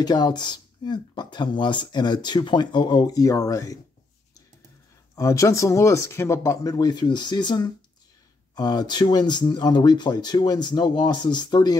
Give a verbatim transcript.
strikeouts, eh, about ten less, and a two point oh oh E R A. Uh, Jensen Lewis came up about midway through the season. Uh, two wins on the replay. Two wins, no losses, thirty